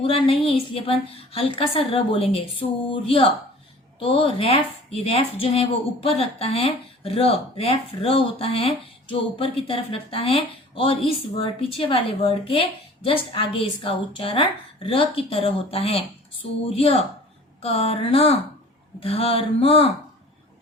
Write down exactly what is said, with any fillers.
पूरा नहीं है इसलिए अपन हल्का सा र बोलेंगे, सूर्य। तो रेफ, ये रेफ जो है वो ऊपर रखता है, र, रेफ र होता है जो ऊपर की तरफ रखता है, और इस वर्ड पीछे वाले वर्ड के जस्ट आगे इसका उच्चारण र की तरह होता है। सूर्य, कर्ण, धर्म,